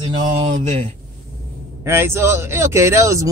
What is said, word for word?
you know, there. Right, so okay, that was